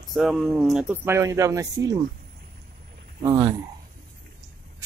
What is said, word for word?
Тут смотрел недавно фильм. Ой.